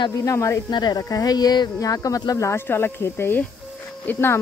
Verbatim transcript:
अभी ना हमारा इतना रह रखा है, ये यहाँ का मतलब लास्ट वाला खेत है, ये इतना